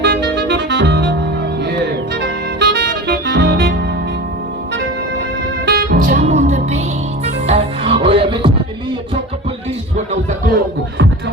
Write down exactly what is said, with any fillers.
Jam on the beats. Uh, oh yeah, me try to toka police wanauza gongo.